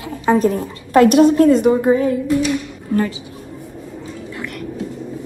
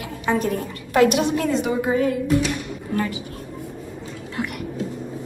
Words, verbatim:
I'm kidding. If I just paint this door gray. No. Okay.